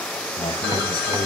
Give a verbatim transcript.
Nah,